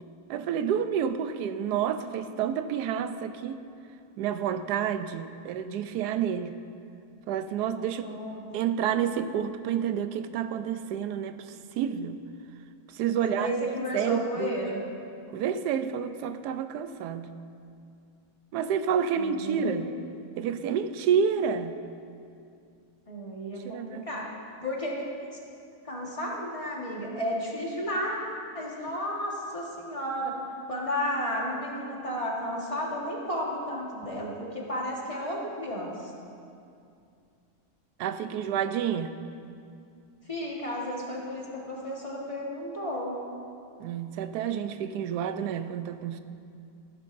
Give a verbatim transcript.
Aí eu falei, dormiu, por quê? Nossa, fez tanta pirraça aqui. Minha vontade era de enfiar nele. Falar assim, nossa, deixa eu entrar nesse corpo para entender o que que tá acontecendo, não é possível. Preciso olhar. Aí você conversou com ele? Conversei, ele falou que só que tava cansado. Mas ele fala que é mentira. Eu fico assim, é mentira. É, é complicado. Porque cansado, né, amiga? É difícil demais. Nossa Senhora, quando a menina tá cansada, eu nem como tanto dela, porque parece que é outra criança. Ela fica enjoadinha? Fica, às vezes foi por isso que a professora perguntou. É, se até a gente fica enjoado, né, quando tá com